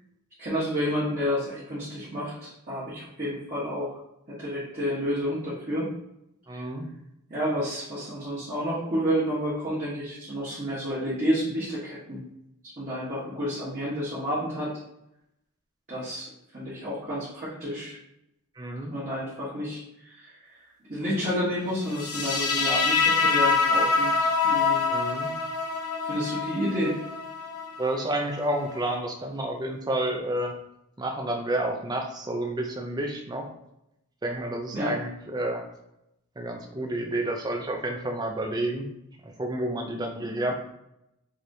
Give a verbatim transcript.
Ich kenne da sogar jemanden, der das echt günstig macht. Da habe ich auf jeden Fall auch 'ne direkte Lösung dafür. Mhm. Ja, was was ansonsten auch noch cool wäre über 'n Balkon, denke ich, so noch so mehr so L E Ds und Lichterketten, dass man da einfach 'n gutes Ambiente so am Abend hat. Das fände ich auch ganz praktisch, dass Mhm. man da einfach nicht diesen Lichtschalter nehmen muss, sondern dass man da so 'ne Art Lichterkette einfach aufhängt. Wie Mhm. findest du die Idee? Das ist eigentlich auch 'n Plan, das könnte man auf jeden Fall, äh, machen. Dann wäre auch nachts da so 'n bisschen Licht noch. Ich denke mal, das ist Ja. eigentlich, äh, 'ne ganz gute Idee. Das sollte ich auf jeden Fall mal überlegen. Mal gucken, wo man die dann hierher